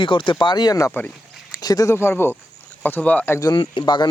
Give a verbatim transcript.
করতে পারি আর না পারি, খেতে তো পারবো, অথবা একজন বাগান